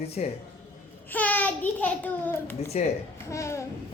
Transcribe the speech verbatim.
দিছে? হ্যাঁ দিছে তো। দিছে? হ্যাঁ।